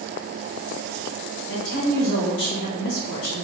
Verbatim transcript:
At ten years old, she had the misfortune